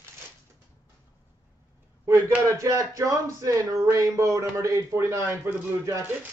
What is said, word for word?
We've got a Jack Johnson rainbow number to eight forty-nine for the Blue Jackets.